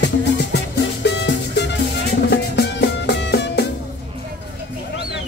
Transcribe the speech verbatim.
(no speech)